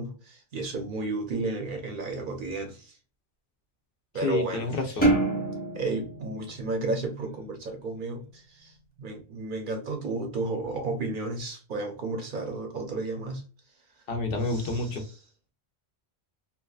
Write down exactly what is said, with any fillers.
y eso es muy útil en, en la vida cotidiana. Pero Sí, bueno, tienes razón. hey, muchísimas gracias por conversar conmigo. Me, me encantó tu- tus o- opiniones. Podemos conversar otro día más. A mí también me gustó mucho.